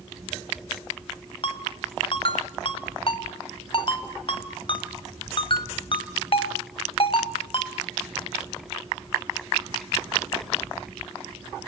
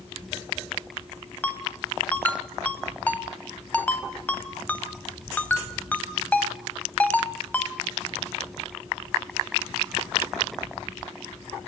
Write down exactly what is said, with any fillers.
(no speech)